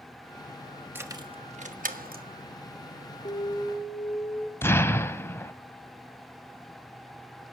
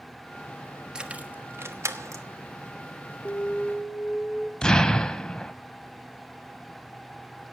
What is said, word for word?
(no speech)